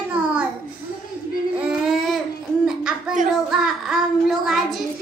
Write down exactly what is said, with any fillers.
अपन लोग हम लोग आज